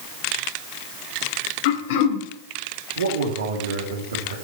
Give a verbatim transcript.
What was all your